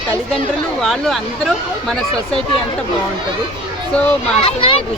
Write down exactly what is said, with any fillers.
తల్లిదండ్రులు వాళ్ళు అందరూ మన సొసైటీ అంతా బాగుంటుంది. సో మా సార్